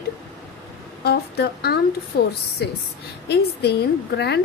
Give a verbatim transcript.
of the armed forces is then Grand